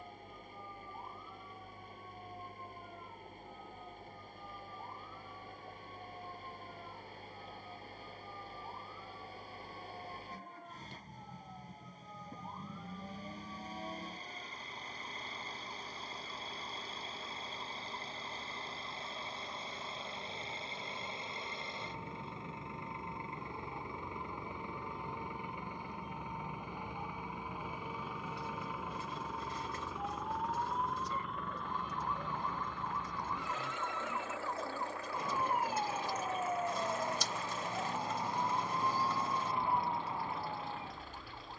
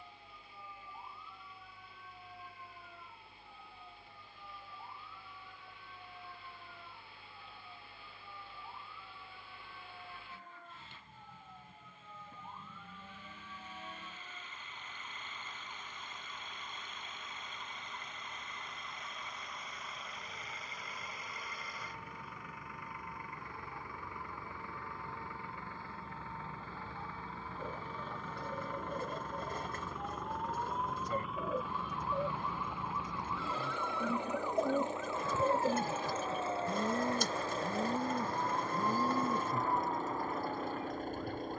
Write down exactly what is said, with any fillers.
(no speech)